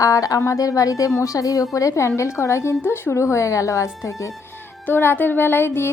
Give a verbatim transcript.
আর আমাদের বাড়িতে মশারির ওপরে প্যান্ডেল করা কিন্তু শুরু হয়ে গেল আজ থেকে। তো রাতের বেলায় দিয়ে